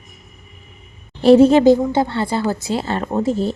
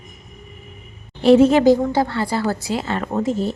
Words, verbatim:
এদিকে বেগুনটা ভাজা হচ্ছে আর ওদিকে